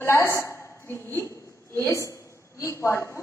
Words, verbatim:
plus three is equal to